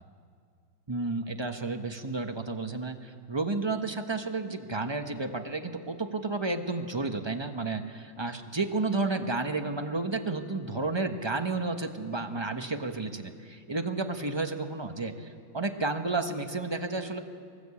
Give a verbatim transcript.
হুম, এটা আসলে বেশ সুন্দর একটা কথা বলেছেন। মানে রবীন্দ্রনাথের সাথে আসলে যে গানের যে ব্যাপারটা, এটা কিন্তু ওতপ্রোতভাবে একদম জড়িত, তাই না? মানে আস যেকোনো ধরনের গানই দেখবেন মানে রবীন্দ্র একটা নতুন ধরনের গানই উনি হচ্ছে বা মানে আবিষ্কার করে ফেলেছিলেন। এরকম কি আপনার ফিল হয়েছে কখনো? যে অনেক গানগুলো আছে মেক্সিমাম দেখা যায় আসলে